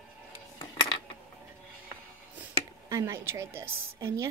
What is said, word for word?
I might trade this. And yes,